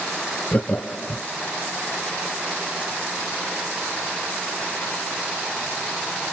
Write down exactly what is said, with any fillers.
(no speech)